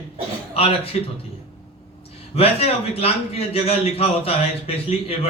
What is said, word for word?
आरक्षित होती है। वैसे अब विकलांग की जगह लिखा होता है स्पेशली एबल